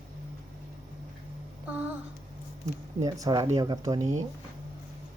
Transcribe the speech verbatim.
ปอเนี่ยสระเดียวกับตัวนี้